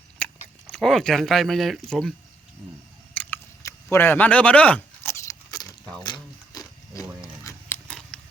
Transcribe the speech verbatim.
โอ้แกงไก่ไม่ใช่สมพูดอะไรมาเด้อมาเด้อเต่าโอ้ย